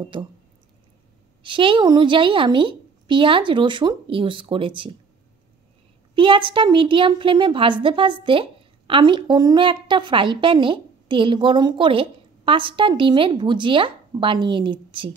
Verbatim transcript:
হতো। সেই অনুযায়ী আমি পেঁয়াজ রসুন ইউজ করেছি। পেঁয়াজটা মিডিয়াম ফ্লেমে ভাজতে ভাজতে আমি অন্য একটা ফ্রাই প্যানে তেল গরম করে পাঁচটা ডিমের ভুজিয়া বানিয়ে নিচ্ছি।